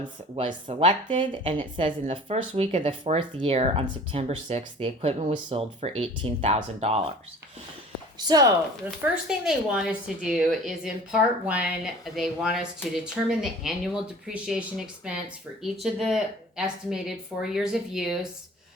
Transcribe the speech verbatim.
was selected, and it says in the first week of the fourth year on September sixth, the equipment was sold for eighteen thousand dollars. So the first thing they want us to do is in part one, they want us to determine the annual depreciation expense for each of the estimated four years of use.